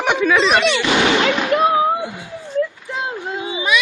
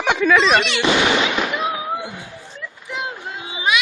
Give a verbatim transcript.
பின்னாடி